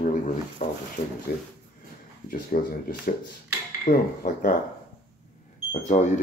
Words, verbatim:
Really, really powerful shaking, see? It just goes in, it just sits. Boom, like that. That's all you do.